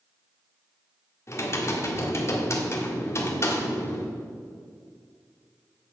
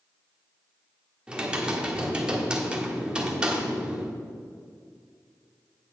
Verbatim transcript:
(no speech)